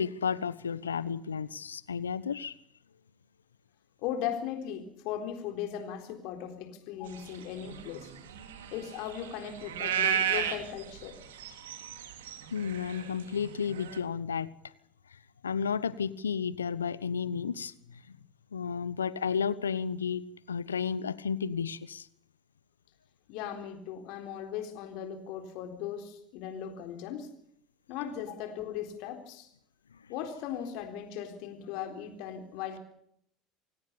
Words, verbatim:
Big part of your travel plans, I gather. Oh, definitely. For me, food is a massive part of experiencing a new place. It's how you connect with the lo- local culture. Hmm, I'm completely with you on that. I'm not a picky eater by any means, uh, but I love trying eat, uh, trying authentic dishes. Yeah, me too. I'm always on the lookout for those hidden local gems, not just the tourist traps. What's the most adventurous thing you have eaten while